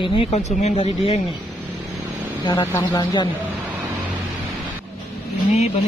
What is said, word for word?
Ini konsumen dari Dieng nih, yang datang belanja nih. Ini